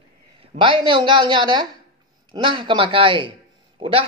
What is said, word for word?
Baik nih unggalnya ada. Nah kemakai. Udah